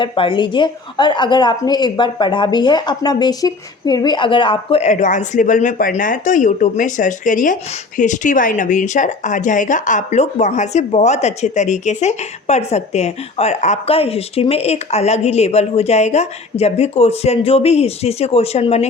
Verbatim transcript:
पढ़ लीजिए। और अगर आपने एक बार पढ़ा भी है अपना बेसिक, फिर भी अगर आपको एडवांस लेवल में पढ़ना है तो यूट्यूब में सर्च करिए हिस्ट्री बाय नवीन सर, आ जाएगा। आप लोग वहाँ से बहुत अच्छे तरीके से पढ़ सकते हैं और आपका हिस्ट्री में एक अलग ही लेवल हो जाएगा। जब भी क्वेश्चन, जो भी हिस्ट्री से क्वेश्चन बने